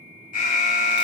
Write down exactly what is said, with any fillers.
(no speech)